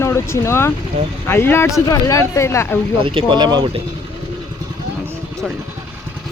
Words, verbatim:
ನೋಡು ಚಿನ್ನು ಅಳ್ಳಾಡ್ಸಿದ್ರು ಅಳ್ಳಾಡ್ತಾ ಇಲ್ಲ. ಅದಕ್ಕೆ ಕೊಲೆ ಮಾಡ್ಬಿಟ್ಟೆ ಸೊಳ್ಳೆ.